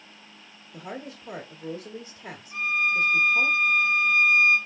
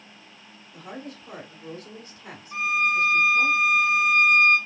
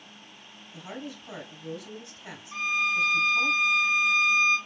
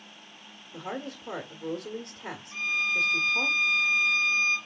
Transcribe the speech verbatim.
The hardest part of Rosamund's task was to talk